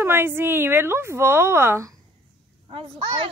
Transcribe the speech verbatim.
Maisinho, ele não voa. As, as...